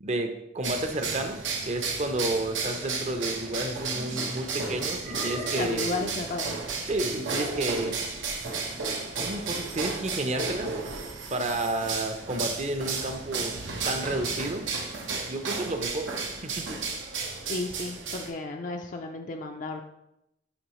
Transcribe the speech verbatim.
de combate cercano, que es cuando estás dentro de lugares muy, muy pequeños y tienes que... Sí, tienes que... Tienes que ingeniártela para combatir en un campo tan reducido. Yo creo que es lo mejor. Sí, sí, porque no es solamente mandar